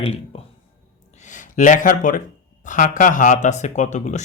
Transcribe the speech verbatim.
লিখব। লেখার পরে ফাঁকা হাত আছে কতগুলো